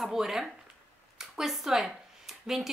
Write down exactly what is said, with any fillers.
sapore. Questo è